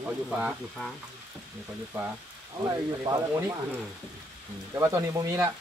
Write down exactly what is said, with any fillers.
เขาอยู่ฟ้าอยู่ฟ้านี่เขาอยู่ฟ้าเอาอะไรอยู่ฟ้าโอ้นี่แต่ว่าตอนนี้โมมีละ